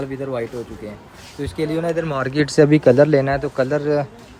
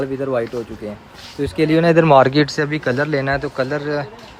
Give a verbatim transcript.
इधर वाइट हो चुके हैं। तो इसके लिए ना इधर मार्केट से अभी कलर लेना है, तो कलर